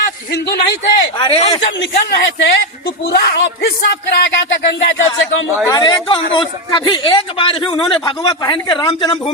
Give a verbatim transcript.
हिंदू नहीं थे, हम जब निकल रहे थे तो पूरा ऑफिस साफ कराया गया था गंगा जल से। अरे तो कभी एक बार भी उन्होंने भगवा पहन के राम जन्मभूमि